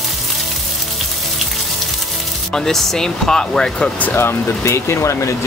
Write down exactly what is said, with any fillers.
On this same pot where I cooked um, the bacon, what I'm gonna